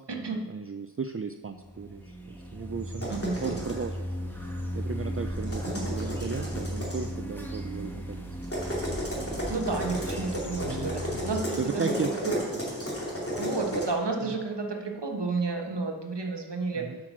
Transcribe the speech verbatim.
Они же слышали испанскую речь. То есть мне было все нормально. Можно продолжать. Я примерно так все работал. Когда итальянский, не только когда я говорил на итальянском. Ну да, они почему-то думают, что это. У нас это каким? Вот, да, у нас даже когда-то прикол был, мне ну, одно время звонили